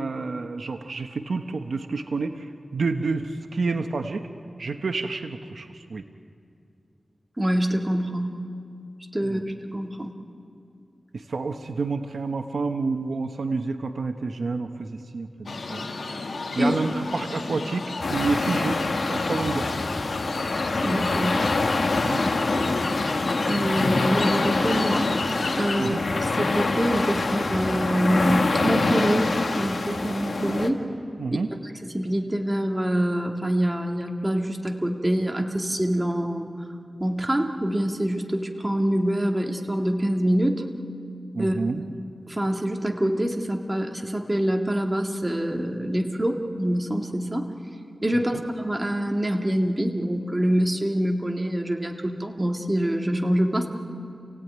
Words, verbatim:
Euh, genre, j'ai fait tout le tour de ce que je connais, de, de ce qui est nostalgique. Je peux chercher d'autres choses, oui. Ouais, je te comprends. Je te, je te comprends. Histoire aussi de montrer à ma femme où, où on s'amusait quand on était jeune, on faisait ci, on faisait ça. Il y a même un parc aquatique qui est toujours formidable. Il y a une accessibilité vers, euh, enfin, il y a, il y a le plage juste à côté, accessible en, en train, ou bien c'est juste tu prends une Uber histoire de quinze minutes. Euh, Enfin, c'est juste à côté, ça s'appelle, ça s'appelle Palavas euh, les Flots, il me semble, c'est ça. Et je passe par un Airbnb, donc le monsieur il me connaît, je viens tout le temps, moi aussi je, je change pas.